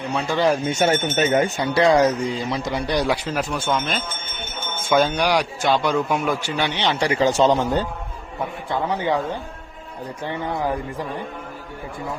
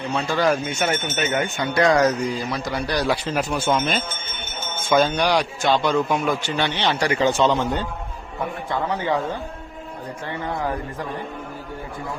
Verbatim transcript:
ఏమంటారు అది మీసాలు అయితే ఉంటాయి గాయస్. అంటే అది ఏమంటారు అంటే లక్ష్మీ నరసింహస్వామి స్వయంగా చేప రూపంలో వచ్చిండని అంటారు ఇక్కడ చాలా మంది. చాలా మంది కాదు, అది ఎట్లయినా అది నిజమే. చిన్న